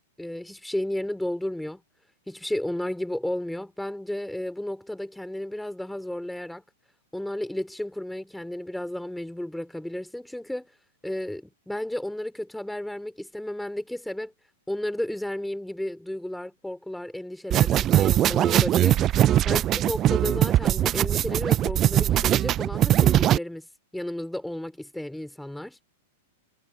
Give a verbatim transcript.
Eee, hiçbir şeyin yerini doldurmuyor. Hiçbir şey onlar gibi olmuyor. Bence, eee, bu noktada kendini biraz daha zorlayarak onlarla iletişim kurmaya kendini biraz daha mecbur bırakabilirsin. Çünkü, eee, bence onlara kötü haber vermek istememendeki sebep onları da üzer miyim gibi duygular, korkular, endişelerden kaynaklanıyor olabilir. Bence bu noktada zaten bu endişeleri ve korkuları giderecek olan da sevdiklerimiz, yanımızda olmak isteyen insanlar.